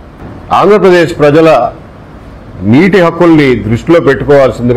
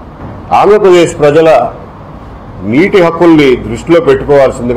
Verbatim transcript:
ఆంధ్రప్రదేశ్ ప్రజల నీటి హక్కుల్ని దృష్టిలో పెట్టుకోవాల్సింది